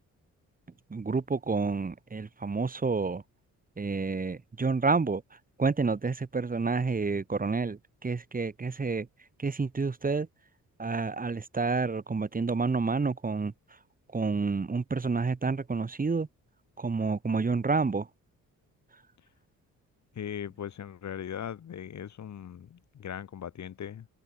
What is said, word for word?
Un grupo con el famoso eh, John Rambo. Cuéntenos de ese personaje, coronel. ¿Qué es que qué se qué sintió usted a- al estar combatiendo mano a mano con, con un personaje tan reconocido como, como John Rambo? Eh, pues en realidad eh, es un gran combatiente,